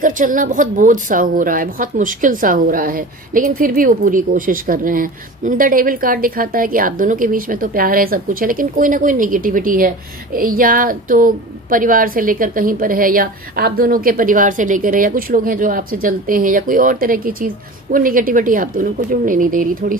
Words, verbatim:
कर चलना बहुत बोझ सा हो रहा है, बहुत मुश्किल सा हो रहा है, लेकिन फिर भी वो पूरी कोशिश कर रहे हैं। द डेविल कार्ड दिखाता है कि आप दोनों के बीच में तो प्यार है, सब कुछ है, लेकिन कोई ना कोई नेगेटिविटी है, या तो परिवार से लेकर कहीं पर है, या आप दोनों के परिवार से लेकर है, या कुछ लोग हैं जो आपसे जलते हैं, या कोई और तरह की चीज, वो नेगेटिविटी आप दोनों को जुड़ने नहीं दे रही थोड़ी